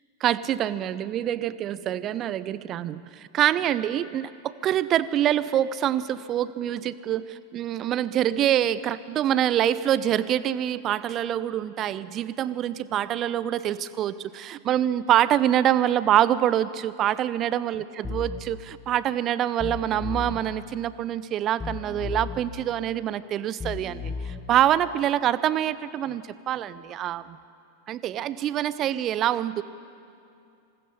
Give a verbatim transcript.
ఖచ్చితంగా అండి. మీ దగ్గరికే వస్తారు గానీ, నా దగ్గరికి రాను. కానీ అండి న ఒక్కరిద్దరు పిల్లలు ఫోక్ సాంగ్స్, ఫోక్ మ్యూజిక్ హ్మ్, మనం జరిగే కరెక్ట్ మన లైఫ్‌లో జరిగేటివి పాటలలో గూడా ఉంటాయి. జీవితం గురించి పాటలలో గూడా తెలుసుకోవచ్చు. మనం పాట వినడం వల్ల బాగుపడొచ్చు. పాటలు వినడం వల్ల చదవచ్చు. పాట వినడం వల్ల మన అమ్మ మనని చిన్నప్పటి నుంచి ఎలా కన్నదో, ఎలా పెంచిదో అనేది మనకు తెలుస్తది అని. భావన పిల్లలకు అర్థమయ్యేటట్టు మనం చెప్పాలండి. ఆహ్, అంటే ఆ జీవన శైలి ఎలా ఉంటుంది?